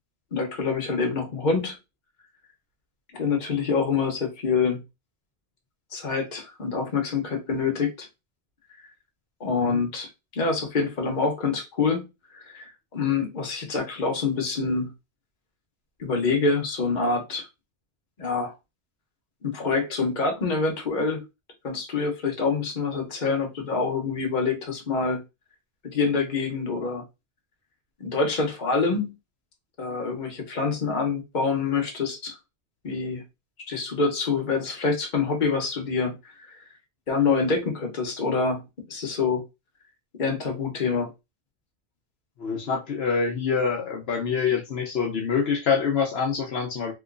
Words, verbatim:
Und aktuell habe ich halt eben noch 'n Hund, der natürlich auch immer sehr viel Zeit und Aufmerksamkeit benötigt. Und ja, ist auf jeden Fall aber auch ganz cool. Hm, was ich jetzt aktuell auch so 'n bisschen überlege, so 'ne Art, ja, 'n Projekt zum Garten eventuell. Da kannst du ja vielleicht auch 'n bisschen was erzählen, ob du da auch irgendwie überlegt hast, mal bei dir in der Gegend oder in Deutschland vor allem, da irgendwelche Pflanzen anbauen möchtest. Wie stehst du dazu? Wäre das vielleicht sogar 'n Hobby, was du dir, ja, neu entdecken könntest oder ist es so eher 'n Tabuthema? Ich habe, äh, hier bei mir jetzt nicht so die Möglichkeit, irgendwas anzupflanzen, weil